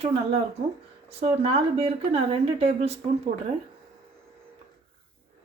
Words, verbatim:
நல்லாயிருக்கும். ஸோ நாலு பேருக்கு நான் ரெண்டு டேபிள் ஸ்பூன் போடுறேன்.